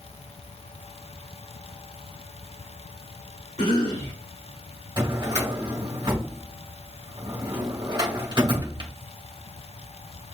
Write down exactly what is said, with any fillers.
(no speech)